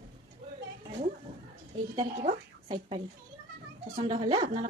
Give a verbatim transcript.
আৰু এইকেইটা থাকিব চাইড পাৰি পছন্দ হ'লে আপোনালোকে